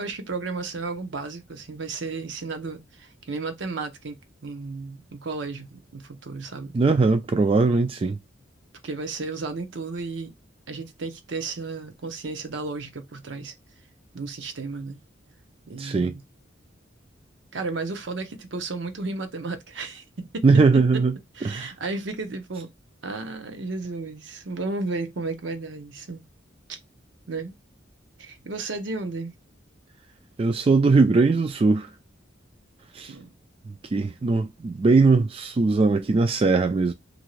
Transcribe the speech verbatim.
Eu acho que programação é algo básico, assim, vai ser ensinado que nem matemática em, em, em colégio no futuro, sabe? Aham, provavelmente sim. Porque vai ser usado em tudo e a gente tem que ter essa consciência da lógica por trás de um sistema, né? E, Sim. cara, mas o foda é que, tipo, eu sou muito ruim em matemática. Aí fica tipo, ah, Jesus, vamos ver como é que vai dar isso, né? E você é de onde? Eu sou do Rio Grande do Sul, aqui no, bem no sulzão, aqui na Serra mesmo.